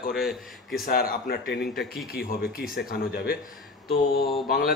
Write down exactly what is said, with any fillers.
করে কি স্যার আপনার ট্রেনিংটা কি কি হবে, কি শেখানো যাবে। তো বাংলা